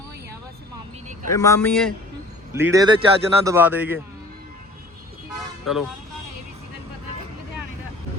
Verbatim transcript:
ਇਹ ਮਾਮੀ ਏ ਲੀੜੇ ਦੇ ਚੱਜ ਨਾਲ ਦਬਾ ਦੇਗੇ। ਚਲੋ